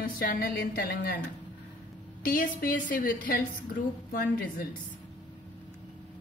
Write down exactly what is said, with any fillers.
news channel in Telangana. T S P S C withholds Group one results.